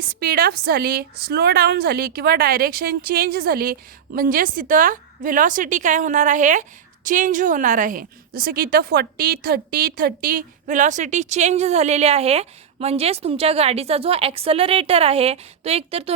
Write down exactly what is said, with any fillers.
Speed up झाली, slow down झाली किंवा डायरेक्शन चेंज झाली म्हणजेच तिथं व्हेलॉसिटी काय होणार आहे, चेंज होणार आहे. जसं की इथं forty thirty thirty velocity change झालेली आहे म्हणजेच तुमच्या गाडीचा जो ॲक्सलरेटर आहे तो एकतर